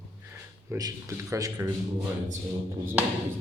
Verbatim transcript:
Значить, підкачка відбувається отут зверху.